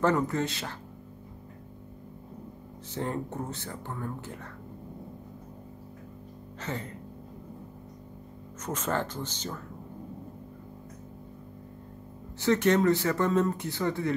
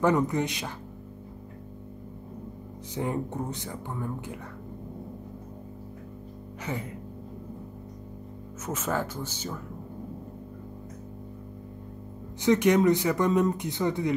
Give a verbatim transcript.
Pas non plus un chat. C'est un gros serpent même qui est là. Hey. Faut faire attention. Ceux qui aiment le serpent même qui sortent de